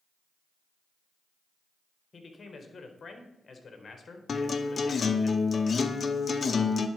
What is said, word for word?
He became as good a friend, as good a master, and as good a